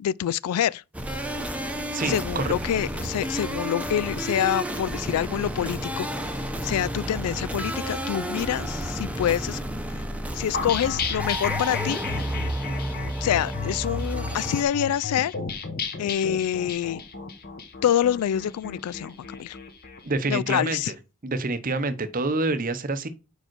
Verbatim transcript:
de tu escoger. Sí, según lo que, se, según lo que sea, por decir algo en lo político, sea tu tendencia política, tú miras si puedes, si escoges lo mejor para ti. O sea, es un, así debiera ser eh, todos los medios de comunicación, Juan Camilo. Definitivamente, neutrales. Definitivamente, todo debería ser así.